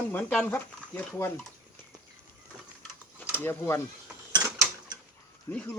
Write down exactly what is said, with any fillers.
เหมือนกันครับเกียร์พวนเกียร์พวนนี่คือ